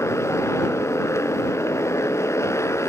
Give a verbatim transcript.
(no speech)